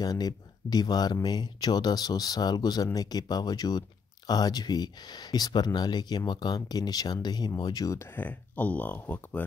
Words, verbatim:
जानिब दीवार में चौदह सौ साल गुजरने के बावजूद आज भी इस पर नाले के मकाम की निशानदेही मौजूद है। अल्लाहु अकबर।